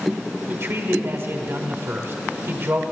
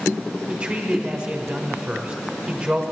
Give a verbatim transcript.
We treated it as he had done the first. He drove